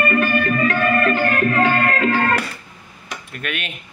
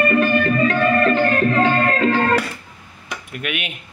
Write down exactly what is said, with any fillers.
ठीक है जी।